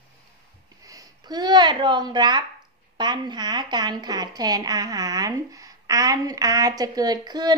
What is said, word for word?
เพื่อรองรับปัญหาการขาดแคลนอาหารอันอาจจะเกิดขึ้น